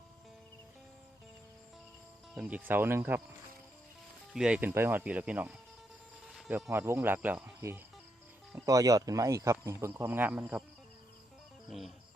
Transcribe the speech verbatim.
เพิ่มอีกเสาหนึ่งครับเลื่อยขึ้นไปหอดปีแล้วพี่น้องเกือบหอดวงหลักแล้วพี่ต่อยอดขึ้นมาอีกครับนี่เบิ่งความงามมันครับนี่